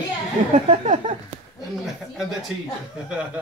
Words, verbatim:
and, and the tea.